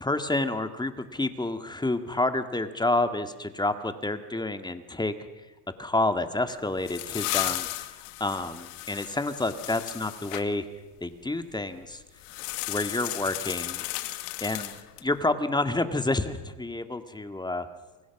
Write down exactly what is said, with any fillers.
person or group of people who part of their job is to drop what they're doing and take a call that's escalated to them. Um, and it sounds like that's not the way they do things where you're working. And you're probably not in a position to be able to uh,